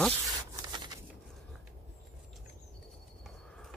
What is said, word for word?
Huh?